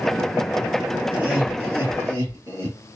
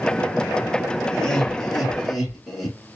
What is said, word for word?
(no speech)